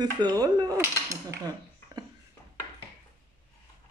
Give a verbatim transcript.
Solo.